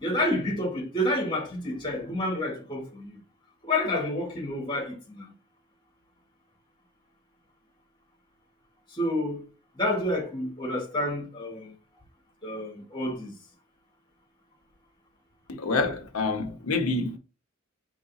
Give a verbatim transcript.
The other time you beat up a the other time you maltreat a child, human right will come for you. Somebody that has been working over it now. So that's why I could understand um, um, all this. Well, um, maybe